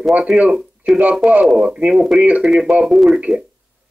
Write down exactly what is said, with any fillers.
смотрел Чудопалова, к нему приехали бабульки.